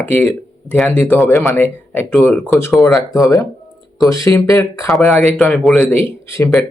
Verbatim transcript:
কি ধ্যান দিতে হবে, মানে একটু খোঁজখবর রাখতে হবে। তো শিম্পের খাবার আগে একটু আমি বলে দিই, শিম্পের